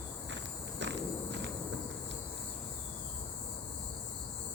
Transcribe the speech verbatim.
(no speech)